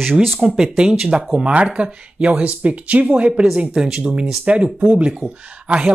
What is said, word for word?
juiz competente da comarca e ao respectivo representante do Ministério Público a